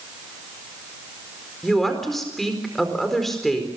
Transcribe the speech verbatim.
You ought to speak of other states